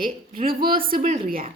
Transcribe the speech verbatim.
a reversible reaction.